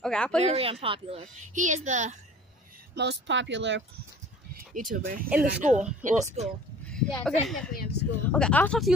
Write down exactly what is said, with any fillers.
Okay, I'll put very his... unpopular. He is the most popular YouTuber in the school. In well, the school. Yeah, okay. Technically in the school. Okay, I'll talk to you.